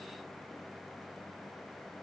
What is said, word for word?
(no speech)